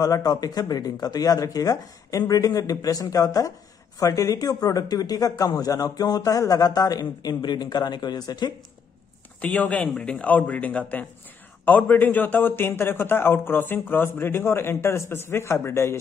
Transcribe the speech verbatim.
वाला टॉपिक है ब्रीडिंग का। तो याद रखिएगा इनब्रीडिंग डिप्रेशन क्या होता है, फर्टिलिटी और प्रोडक्टिविटी का कम हो जाना। और क्यों होता है, लगातार इनब्रीडिंग कराने की वजह से। ठीक, तो ये हो गया इनब्रीडिंग। आउटब्रीडिंग आते हैं। आउटब्रीडिंग जो होता है वो तीन तरह का होता है, आउट क्रॉसिंग, क्रॉस ब्रीडिंग और इंटर स्पेसिफिक हाइब्रिडाइजेशन।